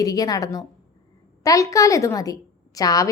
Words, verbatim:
തിരികെ നടന്നു. തൽക്കാലം ഇത് മതി. ചാവി